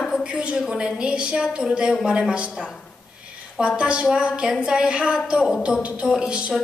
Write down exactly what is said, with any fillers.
きゅうじゅうごねんにシアトルで生まれました。私は現在母と弟と一緒に